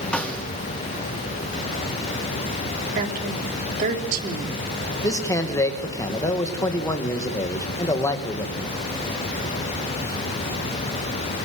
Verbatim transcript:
Chapter thirteen. This candidate for Canada was twenty-one years of age and a likely victim.